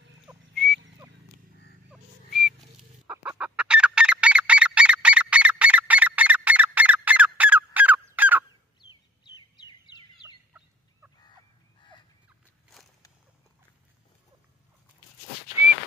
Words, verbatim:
(no speech)